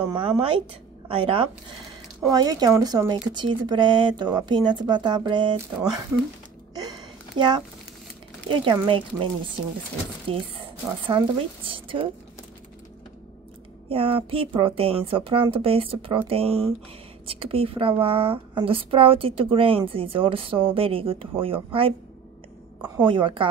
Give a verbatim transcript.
마마이트 I love. Or you can also make cheese bread or peanut butter bread or yeah, you can make many things with this. Or sandwich too. Yeah, pea protein, so plant-based protein, chickpea flour, and sprouted grains is also very good for your fiber, for your gut.